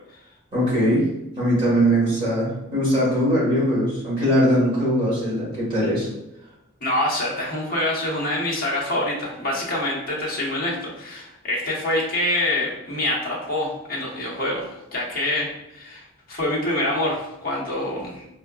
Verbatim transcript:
Ok, a mí también me gusta, me gusta harto jugar videojuegos, aunque la verdad nunca he jugado Zelda. ¿Qué tal es? No, Zelda es un juegazo, es una de mis sagas favoritas. Básicamente, te soy muy honesto. Este fue el que me atrapó en los videojuegos, ya que fue mi primer amor. Cuando